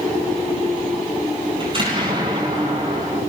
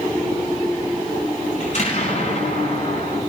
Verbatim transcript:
(no speech)